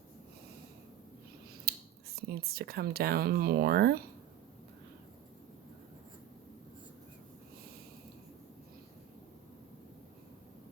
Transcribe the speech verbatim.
This needs to come down more.